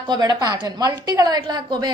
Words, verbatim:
ഹക്കോബയുടെ pattern multi കളറായിട്ടുള്ള hakoba